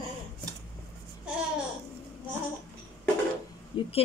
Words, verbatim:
You can